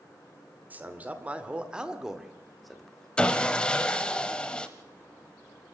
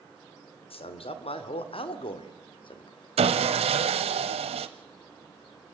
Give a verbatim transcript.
Sums up my whole allegory, said the